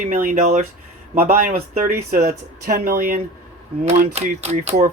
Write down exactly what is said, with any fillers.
million dollars. My buy-in was thirty, so that's ten million. One, two, three, four,